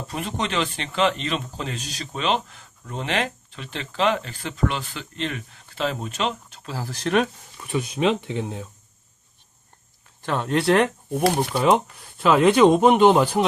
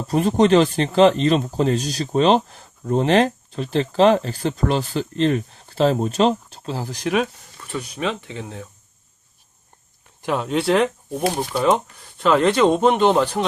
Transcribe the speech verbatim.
분수 코드였으니까 이로 묶어내주시고요. 론의 절대가 x 플러스 일, 그 다음에 뭐죠? 적분상수 c를 붙여주시면 되겠네요. 자, 예제 오 번 볼까요? 자, 예제 오 번도 마찬가지